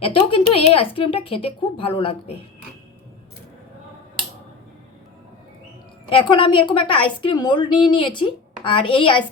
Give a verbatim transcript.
এতেও কিন্তু এই আইসক্রিমটা খেতে খুব ভালো লাগবে। এখন আমি এরকম একটা আইসক্রিম মোল্ড নিয়ে নিয়েছি, আর এই আইস